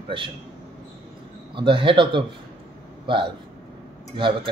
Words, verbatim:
pressure. On the head of the valve, you have a